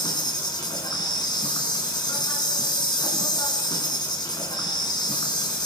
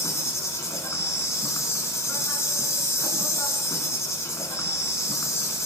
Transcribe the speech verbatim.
(no speech)